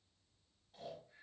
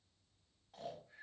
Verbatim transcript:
(no speech)